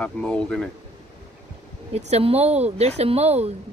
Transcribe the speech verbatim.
Mold in it. It's a mold. There's a mold.